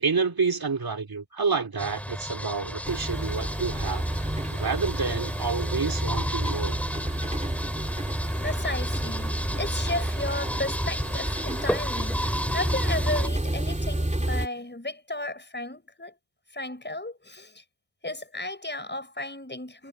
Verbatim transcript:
Inner peace and gratitude. I like that. It's about appreciating what you have rather than always wanting more. Precisely. It shifts your perspective entirely. Have you ever read anything by Viktor Frankl? Frankl? His idea of finding